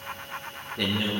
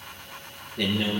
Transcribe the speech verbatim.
then no